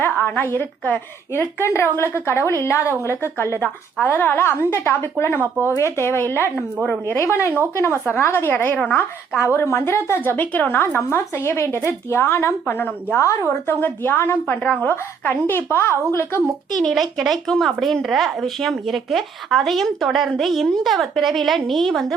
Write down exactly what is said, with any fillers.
ஆனா இருக்க இருக்குன்றவங்களுக்கு கடவுள், இல்லாதவங்களுக்கு கல்லு தான். அதனால அந்த டாபிக்குள்ள நம்ம போவே தேவையில்லை. ஒரு இறைவனை நோக்கி நம்ம சரணாகதி அடைகிறோம்னா, ஒரு மந்திரத்தை ஜபிக்கிறோம்னா நம்ம செய்ய வேண்டியது தியானம் பண்ணணும். யார் ஒருத்தவங்க தியானம் பண்றாங்களோ கண்டிப்பா அவங்களுக்கு முக்தி நிலை கிடைக்கும் அப்படின்ற விஷயம் இருக்கு. அதையும் தொடர்ந்து இந்த பிறவில நீ வந்து